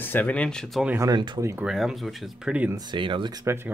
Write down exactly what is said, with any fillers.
seven inch. It's only one hundred twenty grams, which is pretty insane. I was expecting